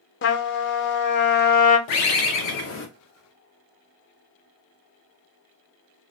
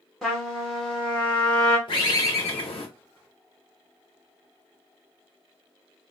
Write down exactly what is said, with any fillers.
(no speech)